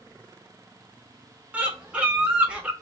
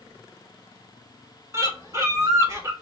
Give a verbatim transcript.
(no speech)